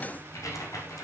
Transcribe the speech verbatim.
(no speech)